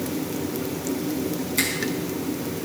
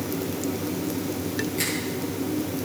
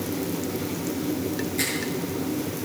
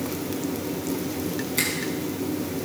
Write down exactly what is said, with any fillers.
(no speech)